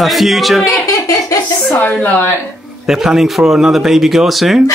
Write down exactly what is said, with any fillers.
Our future. So light. They're planning for another baby girl soon.